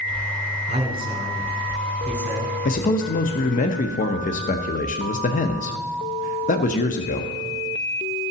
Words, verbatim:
I suppose the most rudimentary form of his speculation was the hens. That was years ago.